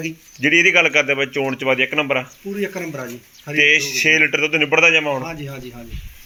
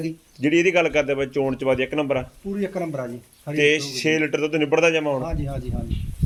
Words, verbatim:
जी ਜਿਹੜੀ ਇਹਦੀ ਗੱਲ ਕਰਦੇ ਬਈ ਚੋਣ ਚਵਾ ਦੀ ਇੱਕ ਨੰਬਰ ਆ ਪੂਰੀ ਇੱਕ ਨੰਬਰ ਆ ਜੀ ਤੇ छे ਲੀटर ਦੁੱਧ ਨਿਬੜਦਾ ਜਮਾ ਹੁਣ। ਹਾਂਜੀ ਹਾਂਜੀ ਹਾਂਜੀ